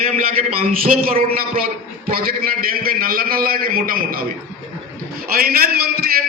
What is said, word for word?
એમ લાગે પાંચસો કરોડના પ્રોજેક્ટના ડેમ કઈ નાના નાના કે મોટા મોટા હોય. અહીંના જ મંત્રી